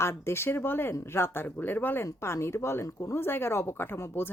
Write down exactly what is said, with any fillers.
আর দেশের বলেন, রাতারগুলের বলেন, পানির বলেন, কোনো জায়গার অবকাঠামো বোঝা